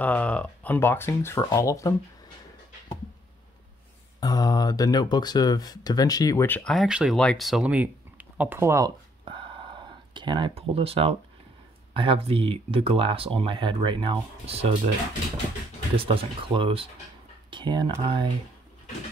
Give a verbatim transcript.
uh, unboxings for all of them. Uh, the notebooks of DaVinci, which I actually liked, so let me, I'll pull out, can I pull this out? I have the, the glass on my head right now so that this doesn't close. Can I,